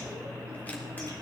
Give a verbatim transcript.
(no speech)